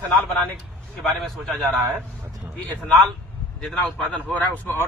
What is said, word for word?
ethanol बनाने के बारे में सोचा जा रहा है कि इथेनॉल जितना उत्पादन हो रहा है उसको और